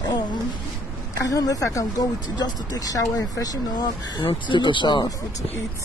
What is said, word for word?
Um, I don't know if I can go with you just to take shower and freshen up. You want to take a shower? Food to eat.